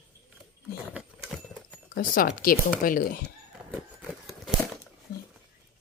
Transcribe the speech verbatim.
ก็สอดเก็บลงไปเลย